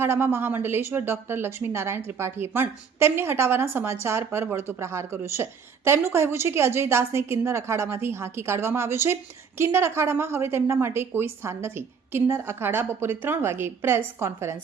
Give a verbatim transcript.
અખાડામાં મહામંડલેશ્વર doctor Lakshmi Narayan ત્રિપાઠીએ પણ તેમને હટાવવાના સમાચાર પર વળતો પ્રહાર કર્યો છે. તેમનું કહેવું છે કે અજય દાસને કિન્નર અખાડામાંથી હાંકી કાઢવામાં આવ્યો છે. કિન્નર અખાડામાં હવે તેમના માટે કોઈ સ્થાન નથી. કિન્નર અખાડા બપોરે ત્રણ વાગે પ્રેસ કોન્ફરન્સ